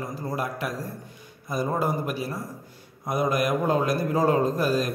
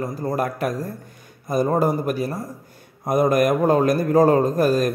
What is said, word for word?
வந்து load act ஆகுது. அது லோடை வந்து பார்த்திங்கன்னா அதோட எவ்வளோ லெவல்லேருந்து பிலோ லெவலுக்கு அது